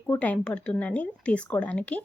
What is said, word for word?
ఎక్కువ టైం పడుతుందని తీసుకోవడానికి.